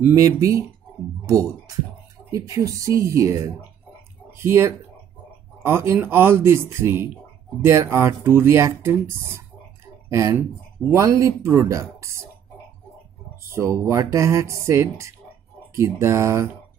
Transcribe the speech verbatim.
Maybe both. If you see here, here uh, in all these three, there are two reactants and only products. So what I had said, ki the